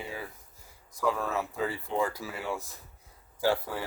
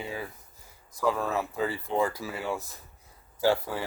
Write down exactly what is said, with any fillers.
here. It's hovering around thirty-four. Tomatoes definitely